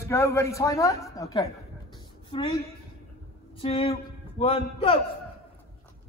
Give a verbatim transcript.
Go, ready, timer? Okay. Three, two, one, go!